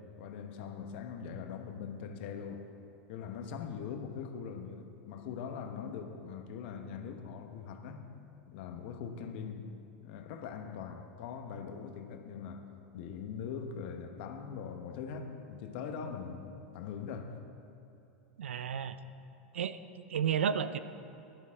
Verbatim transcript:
Qua đêm xong rồi sáng hôm dậy là đón bình minh trên xe luôn, kiểu là nó sống giữa một cái khu rừng nữa. Mà khu đó là nó được kiểu là nhà nước họ quy hoạch đó, là một cái khu camping rất là an toàn, có đầy đủ cái tiện ích như là điện nước rồi nhà tắm rồi mọi thứ hết, chỉ tới đó mình tận hưởng rồi. À, em, em nghe rất là kịch